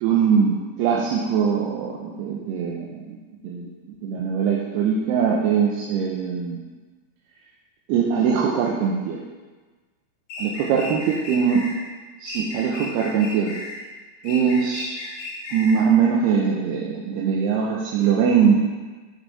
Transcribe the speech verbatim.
Un clásico de, de- del- de la novela histórica es el, el Alejo Carpentier. Alejo Carpentier tiene, sí, Alejo Carpentier es más o menos de, de- de mediados del siglo veinte.